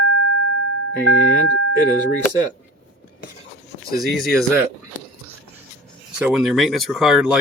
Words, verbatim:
and it is reset. It's as easy as that. So when your maintenance required light